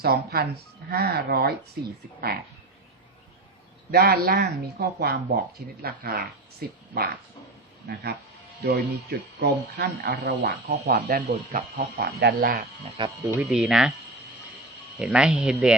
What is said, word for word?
สองพันห้าร้อยสี่สิบแปด ด้านล่างมีข้อความบอกชนิดราคาสิบบาทนะครับโดยมีจุดกลมขั้นระหว่างข้อความด้านบนกับข้อความด้านล่างนะครับดูให้ดีนะเห็นไหมเห็นเหรียญ